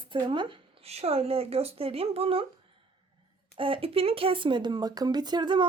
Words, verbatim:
yastığımın. Şöyle göstereyim. Bunun e, ipini kesmedim bakın. Bitirdim